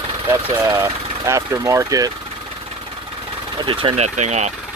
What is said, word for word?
That's a aftermarket. I'll have to turn that thing off.